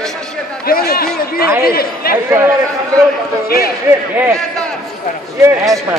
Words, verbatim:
Viene, viene, viene. Ahí, ahí está. Bien. Bien. Bien.